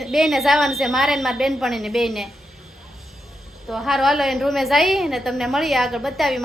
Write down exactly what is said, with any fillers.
બેને જવાનું છે, મારે ને મારા બેનપણીને બેને. તો હારું હાલો એને રૂમે જઈ ને તમને મળીએ, આગળ બતાવી.